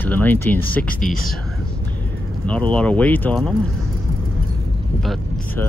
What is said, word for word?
to the nineteen sixties. Not a lot of weight on them, but uh,